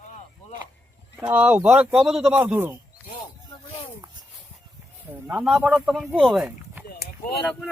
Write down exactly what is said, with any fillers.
ઉભા કોમ હતું તમારું થોડું ના ના પાડો તમને શું હવે